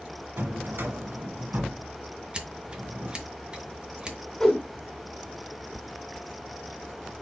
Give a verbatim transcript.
(no speech)